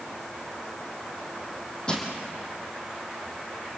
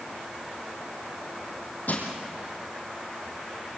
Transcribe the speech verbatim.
(no speech)